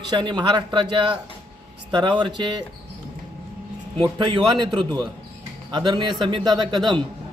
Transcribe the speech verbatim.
पक्षाने महाराष्ट्राच्या स्तरावरचे मोठं युवा नेतृत्व आदरणीय समितदादा कदम